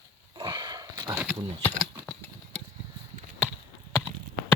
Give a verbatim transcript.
Bunu çıkar.